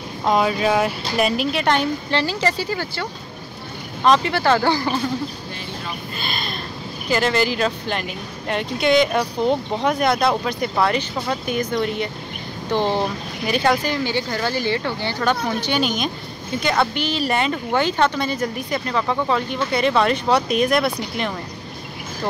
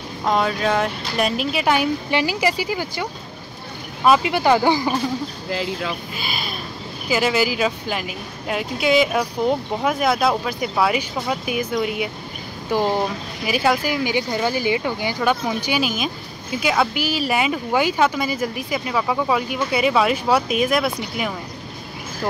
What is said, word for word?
और लैंडिंग के time landing कैसी थी बच्चों, आप ही बता दो। वेरी रफ, कह रहे वेरी रफ लैंडिंग, क्योंकि फोग बहुत ज़्यादा, ऊपर से बारिश बहुत तेज़ हो रही है। तो मेरे ख्याल से मेरे घर वाले लेट हो गए हैं, थोड़ा पहुँचे नहीं हैं, क्योंकि अभी लैंड हुआ ही था तो मैंने जल्दी से अपने पापा को कॉल की। वो कह रहे बारिश बहुत तेज़ है, बस निकले हुए हैं। तो